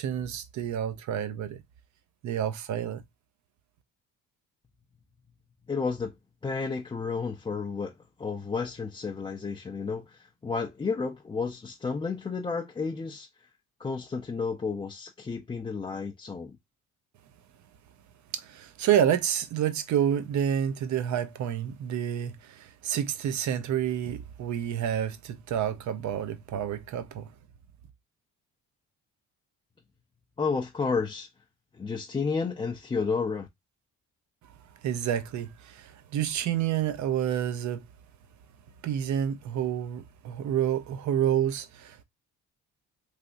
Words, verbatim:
Since they all tried, but they all failed. It was the panic run for we- of Western civilization, you know. While Europe was stumbling through the Dark Ages, Constantinople was keeping the lights on. So yeah, let's let's go then to the high point. The sixteenth century, we have to talk about the power couple. Oh, of course, Justinian and Theodora. Exactly. Justinian was a peasant who, who, ro- who rose